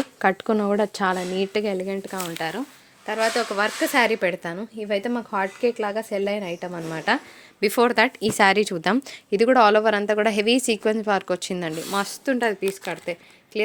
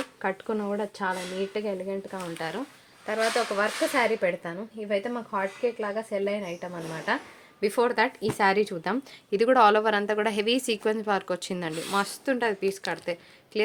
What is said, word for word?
కట్టుకున్న కూడా చాలా నీట్గా ఎలిగెంట్గా ఉంటారు. తర్వాత ఒక వర్క్ శారీ పెడతాను. ఇవైతే మాకు హాట్ కేక్ లాగా సెల్ అయిన ఐటమ్ అనమాట. బిఫోర్ దట్ ఈ శారీ చూద్దాం. ఇది కూడా ఆల్ ఓవర్ అంతా కూడా హెవీ సీక్వెన్స్ వర్క్ వచ్చిందండి. మస్తు ఉంటుంది పీస్ కడితే.